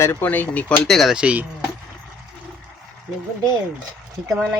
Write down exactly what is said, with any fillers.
సరిపోయి నీ కొలతే కదా చెయ్యి. చిక్కమన్నా